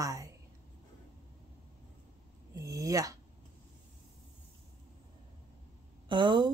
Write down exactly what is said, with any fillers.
I. Yeah. O.